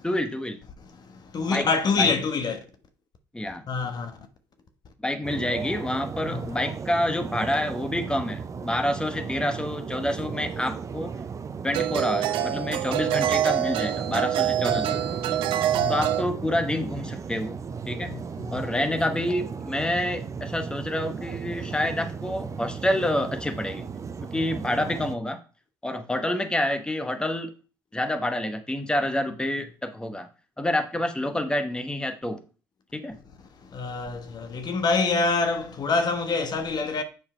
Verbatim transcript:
Two wheel two wheel two wheel two wheeler two wheeler या हाँ हाँ bike मिल जाएगी वहाँ पर। बाइक का जो भाड़ा है वो भी कम है, बारह सौ से तेरह सौ चौदह सौ में आपको ट्वेंटी फोर आवर मतलब में चौबीस घंटे का मिल जाएगा, बारह सौ से चौदह सौ तो आप तो पूरा दिन घूम सकते हो। ठीक है, और रहने का भी मैं ऐसा सोच रहा हूँ कि शायद आपको हॉस्टल अच्छे पड़ेगी क्योंकि भाड़ा भी कम होगा। और होटल में क्या है कि होटल ज़्यादा भाड़ा लेगा, तीन चार हज़ार रुपये तक होगा अगर आपके पास लोकल गाइड नहीं है तो। ठीक है, अच्छा लेकिन भाई यार थोड़ा सा मुझे ऐसा भी लग रहा है